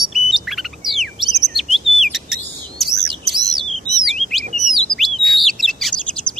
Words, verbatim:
(no speech)